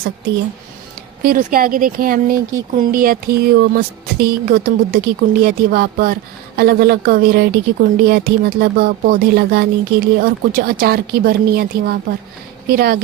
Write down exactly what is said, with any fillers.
सकती है। फिर उसके आगे देखें हमने कि कुंडियाँ थी, वो मस्त थी, गौतम बुद्ध की कुंडियाँ थी वहाँ पर, अलग अलग वैरायटी की कुंडियाँ थी, मतलब पौधे लगाने के लिए, और कुछ अचार की बरनियाँ थी वहाँ पर। फिर आगे